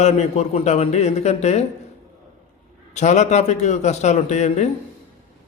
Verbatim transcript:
మేము కోరుకుంటామండి. ఎందుకంటే చాలా ట్రాఫిక్ కష్టాలు ఉంటాయండి.